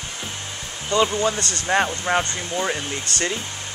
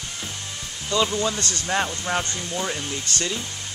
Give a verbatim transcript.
Hello everyone, this is Matt with Roundtree Mower in League City.